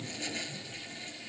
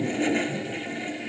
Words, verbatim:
(no speech)